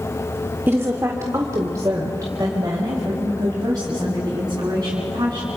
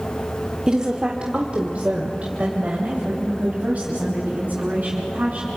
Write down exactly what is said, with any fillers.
It is a fact often observed that a man ever wrote verses under the inspiration of passion.